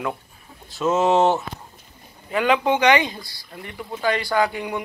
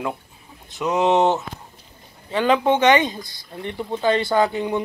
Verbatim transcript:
So, yan lang po guys. Andito po tayo sa aking mundo.